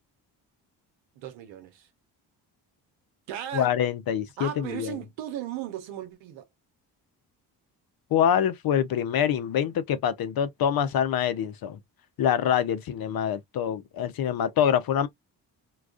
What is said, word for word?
Dos millones. ¿Qué? cuarenta y Ah, siete pero es millones. en todo el mundo, se me olvida. ¿Cuál fue el primer invento que patentó Thomas Alva Edison? La radio, el cinemato- el cinematógrafo, una...